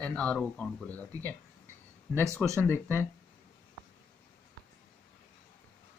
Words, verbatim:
N R O account खुलेगा। ठीक है, नेक्स्ट क्वेश्चन देखते हैं।